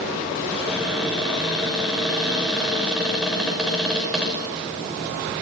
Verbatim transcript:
(no speech)